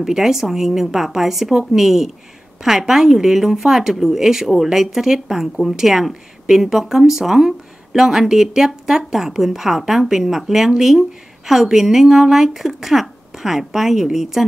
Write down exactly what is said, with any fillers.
ปีได้สองแห่งหนึ่งป่าปลายสิบหกนี้ภายป้ายอยู่ในลุมฟ้า ดับเบิลยู เอช โอ ไล่ประเทศบางกุมเทียงเป็นโปรแกรมสองลองอันดีเตียบตัดตาพื้นเผาตั้งเป็นหมักแรงลิงเฮาเป็นในเงาไล่คึกคักภายป้ายอยู่ลีจัน